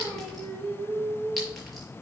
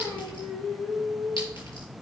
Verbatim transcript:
(no speech)